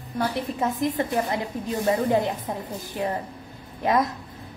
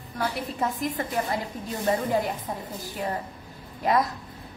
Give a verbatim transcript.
notifikasi setiap ada video baru dari Astari Fashion ya.